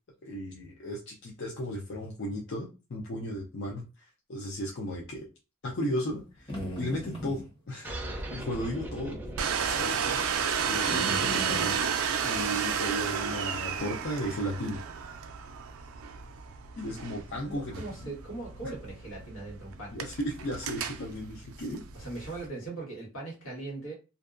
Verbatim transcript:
Y es chiquita, es como si fuera un puñito, un puño de mano. Entonces sí es como de que está curioso y le mete todo. Y cuando digo todo, una torta de gelatina. Y es como pan con gelatina. ¿Cómo, se, cómo, ¿Cómo le pones gelatina dentro de un pan? Ya sé, ya sé, yo también dije que... O sea, me llama la atención porque el pan es caliente